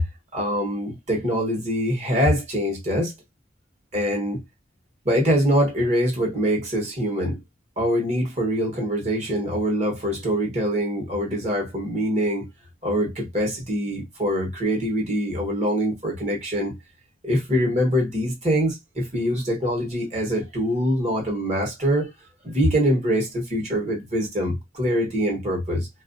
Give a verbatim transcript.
Um, technology has changed us, and but it has not erased what makes us human. Our need for real conversation, our love for storytelling, our desire for meaning, our capacity for creativity, our longing for connection. If we remember these things, if we use technology as a tool, not a master, we can embrace the future with wisdom, clarity, and purpose.